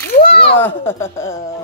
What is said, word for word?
Wow. Wow.